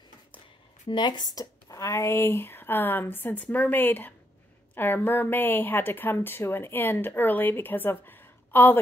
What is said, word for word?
Next, I, um, since Mermaid, or Mermay had to come to an end early because of all the